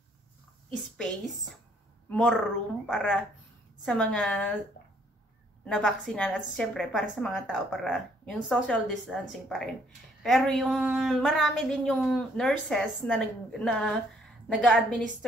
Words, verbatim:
space, more room para sa mga na-vaksinan at siyempre para sa mga tao para yung social distancing pa rin. Pero yung marami din yung nurses na nag na nag-a-administer